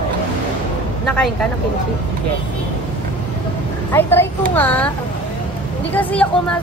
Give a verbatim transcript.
Nakain ka ng kimchi? Yes. Ay, try ko nga. Hindi kasi ako mas